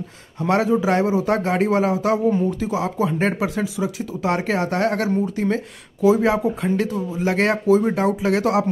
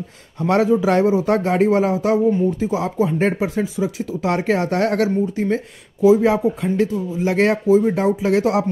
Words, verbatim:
हमारा जो ड्राइवर होता है, गाड़ी वाला होता है, वो मूर्ति को आपको हंड्रेड परसेंट सुरक्षित उतार के आता है। अगर मूर्ति में कोई भी आपको खंडित लगे या कोई भी डाउट लगे तो आप